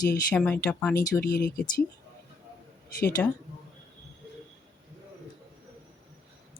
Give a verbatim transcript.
যে সেমাইটা পানি ঝরিয়ে রেখেছি সেটা